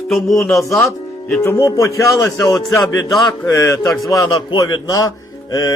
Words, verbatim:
тому назад, і тому почалася оця біда, так звана ковідна,